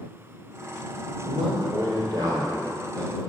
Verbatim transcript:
Not pointed down.